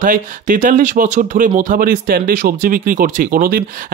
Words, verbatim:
প্রায় তেতাল্লিশ বছর ধরে মোথাবাড়ি স্ট্যান্ডে সবজি বিক্রি করছি। কোনোদিন